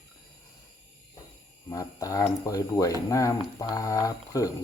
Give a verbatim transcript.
มาตามไปด้วยน้ำปลาเพิ่ม